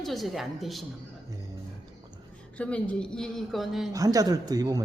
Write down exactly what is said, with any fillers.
조절이 안 되시는 거예요. 예. 그러면 이제 이, 이거는 환자들도 입으면